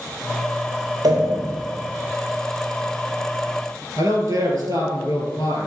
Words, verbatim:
I know Dad was stopping to go to the pine.